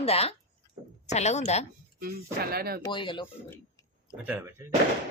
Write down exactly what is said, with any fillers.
ఉందా చల్లగా ఉందా చల్లగా పోయి లోపల పోయి